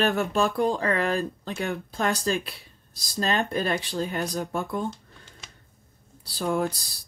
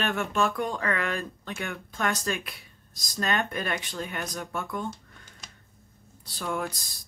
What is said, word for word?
Instead of a buckle or a like a plastic snap, it actually has a buckle, so it's